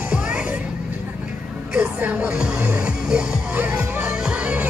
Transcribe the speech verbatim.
Cause I'm a pirate. Yeah.